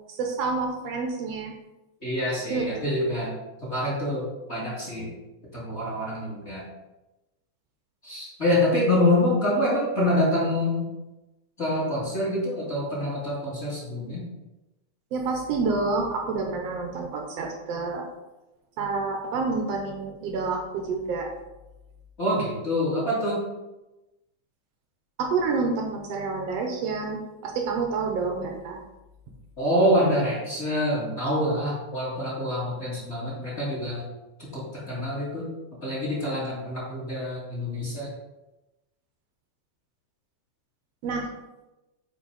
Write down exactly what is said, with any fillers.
sesama friends-nya. Iya sih, aku Mhm. juga kemarin tuh banyak sih ketemu orang-orang juga. Oh ya, tapi ngomong-ngomong kamu emang pernah datang ke konser gitu atau pernah nonton konser sebelumnya? Ya pasti dong, aku udah pernah nonton konser ke sa- apa nontonin idolaku juga. Oh gitu, apa tuh? Aku pernah nonton konsernya One Direction. Pasti kamu tahu dong mereka. Oh, One Direction, tahu lah. Walaupun aku nggak ngefans banget, mereka juga cukup terkenal itu, apalagi di kalangan anak muda Indonesia. Nah,